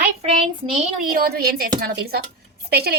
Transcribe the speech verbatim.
Hi friends, నేను ఈ రోజు ఏం చేస్తున్నానో తెలుసా? స్పెషల్